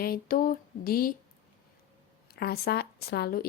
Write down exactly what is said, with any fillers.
itu dirasa selalu